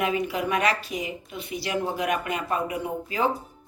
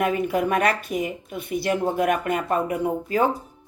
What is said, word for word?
બનાવીને ઘરમાં રાખીએ તો સિઝન વગર આપણે આ પાવડરનો ઉપયોગ